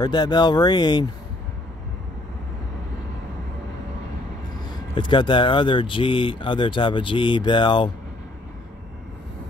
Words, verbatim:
Heard that bell ring. It's got that other G, other type of G E bell.